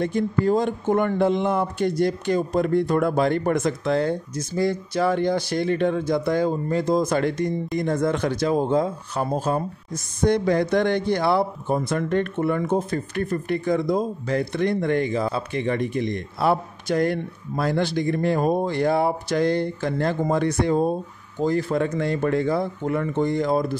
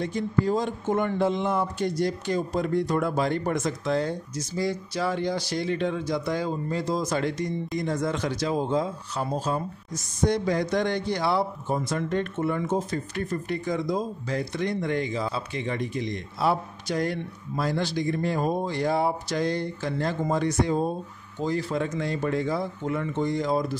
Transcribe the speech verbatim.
लेकिन pure coolant डालना आपके जेब के ऊपर भी थोड़ा भारी पड़ सकता है। जिसमें चार या छः लीटर जाता है उनमें तो साढ़े तीन तीन हज़ार खर्चा होगा खामो खाम। इससे बेहतर है कि आप कॉन्सेंट्रेट कूलेंट को फिफ्टी फिफ्टी कर दो, बेहतरीन रहेगा आपके गाड़ी के लिए। आप चाहे माइनस डिग्री में हो या आप चाहे कन्याकुमारी से हो, कोई फ़र्क नहीं पड़ेगा। कूलेंट कोई और